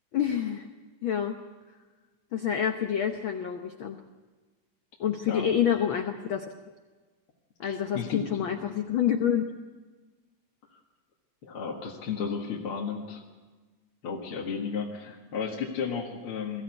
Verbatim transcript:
Ja, das ist ja eher für die Eltern, glaube ich dann. Und für die Ja. Erinnerung einfach für das also, dass das Es Kind schon gibt mal einfach sich dran gewöhnt. Ja, ob das Kind da so viel wahrnimmt, glaube ich eher weniger. Aber es gibt ja noch, ähm